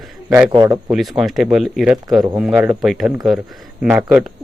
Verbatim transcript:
Gaikwad, police constable इरतकर, home guard Paithankar, Nakat